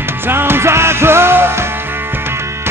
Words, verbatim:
Sounds like love.